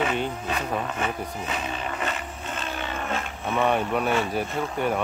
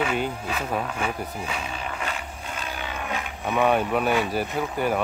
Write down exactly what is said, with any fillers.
있어서 그런 것도 있습니다. 아마 이번에 이제 태국 대회 나가